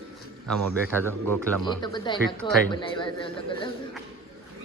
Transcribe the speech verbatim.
આમાં બેઠા છો ગોખલામાં ફિટ થઈ.